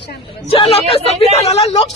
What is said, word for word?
चला संविधानाला लोक